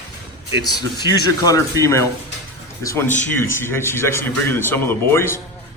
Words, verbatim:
It's the fuchsia color female. This one's huge. She, she's actually bigger than some of the boys.